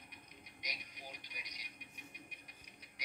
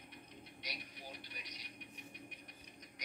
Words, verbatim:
Take fourth medicine.